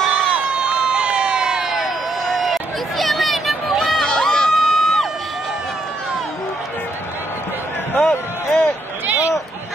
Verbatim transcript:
U C L A number one! Up, up, up.